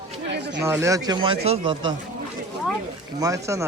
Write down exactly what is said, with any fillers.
Nalia, ce mai ți-ați dat, da? Mai ți-a